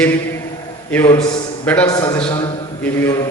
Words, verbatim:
Give your better suggestion, give your